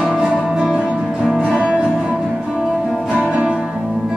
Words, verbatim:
(no speech)